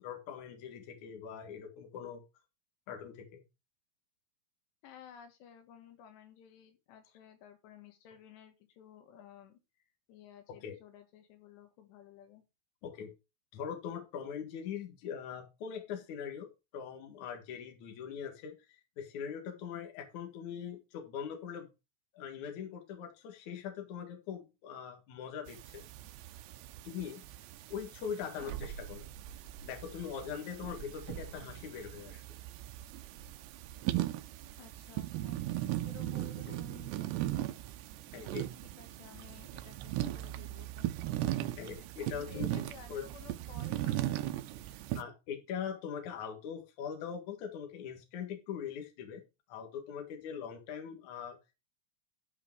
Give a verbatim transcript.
ধরো Tom and Jerry থেকে বা এরকম কোনো কার্টুন থেকে? হ্যাঁ, আছে এরকম টম অ্যান্ড জেরি আছে, তারপরে মিস্টার বিনের কিছু আহ, ইয়ে আছে, ওকে, এপিসোড আছে, সেগুলো খুব ভালো লাগে। ওকে। ধরো তোমার টম অ্যান্ড জেরির কোন একটা সিনারিও, টম আর জেরি দুইজনই আছে, ওই সিনারিওটা তোমার এখন তুমি চোখ বন্ধ করলে ইমাজিন করতে পারছো, সেই সাথে তোমাকে খুব আহ, মজা দিচ্ছে, তুমি ওই ছবিটা আঁকানোর চেষ্টা করো। দেখো তুমি অজান্তে তোমার ভেতর থেকে একটা হাসি বের হয়ে আসবে। আচ্ছা, এরকম হ্যাঁ, এ- ঠিক আছে, আমি এটা চেষ্টা করে দেখবো। হ্যাঁ, এটাও তুমি এটা কি চেষ্টা করে। আদৌ কোনো ফল দেবে? আহ, এটা তোমাকে আদৌ ফল দেওয়া বলতে তোমাকে ইনস্ট্যান্ট একটু রিলিফ দিবে। আদৌ তোমাকে যে লং টাইম